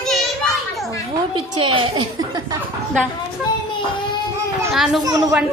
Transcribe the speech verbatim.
చూపించే నువ్వు నువ్వు